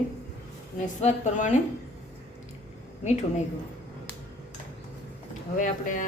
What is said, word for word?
અને સ્વાદ પ્રમાણે મીઠું નાખ્યું. હવે આપણે